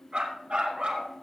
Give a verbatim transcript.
(no speech)